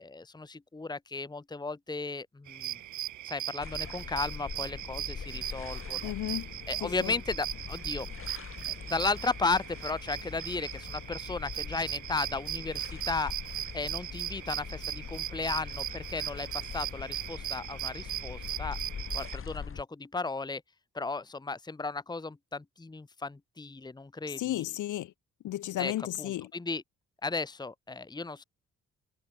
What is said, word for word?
ehm, sono sicura che molte volte, mhmm, sai parlandone con calma poi le cose si risolvono. Mh-mh. E Sì, sì. ovviamente da oddio, dall'altra parte però c'è anche da dire che se una persona che è già in età da università, ehm, non ti invita a una festa di compleanno perché non l'hai passato la risposta a una risposta, guarda perdonami il gioco di parole, però insomma sembra una cosa un tantino infantile, non Sì, credi? sì, Ecco decisamente appunto, sì. quindi adesso, ehm, io non s